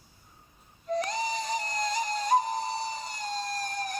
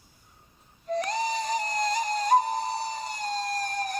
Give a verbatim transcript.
(no speech)